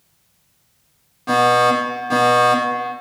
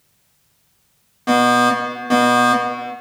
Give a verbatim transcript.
(no speech)